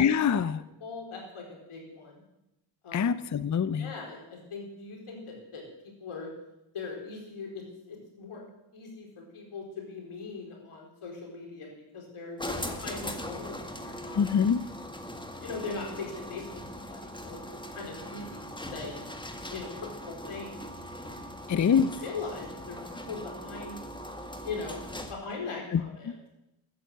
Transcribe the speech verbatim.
Yeah, Well, that's like a big one. Um, absolutely. yeah, and I think do you think that that people are they're easier it's it's more easy for people to be mean on social media because they're kind of vulnerable. They're not Mhm. you know, they're not face to face with somebody, so it's kind of easy to say, you know, hurtful things and It people don't is. realize that there's people behind, you know, behind that comment.